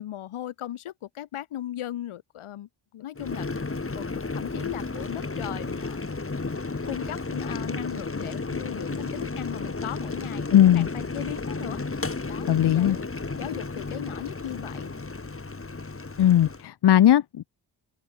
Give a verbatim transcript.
mồ hôi công sức của các bác nông dân rồi, ờm, nói chung là rồi thậm chí là của đất trời cung cấp, ờ, năng lượng để nuôi dưỡng các cái thức ăn mà mình có mỗi ngày, các Ừm. bạn phải chế biến nó nữa. Đó, Hợp lý phải nha. giáo dục từ cái nhỏ nhất như vậy. Ừm, mà nhá